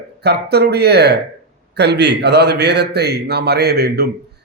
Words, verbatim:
கர்த்தருடைய கல்வி, அதாவது வேதத்தை நாம் அறிய வேண்டும்,